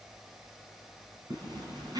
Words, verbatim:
(no speech)